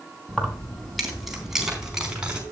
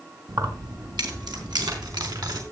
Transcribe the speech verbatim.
(no speech)